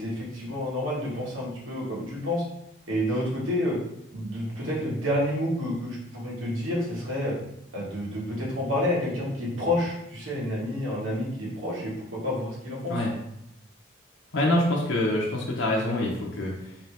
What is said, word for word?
C'est effectivement normal de penser un petit peu comme tu le penses. Et d'un autre côté, heu, de peut-être le dernier mot que que je pourrais te dire, ce serait, heu, de de peut-être en parler à quelqu'un qui est proche, tu sais, une amie, un ami qui est proche et pourquoi pas voir ce qu'il en pense. Ouais. Ouais, non, je pense que je pense que tu as raison. Il faut que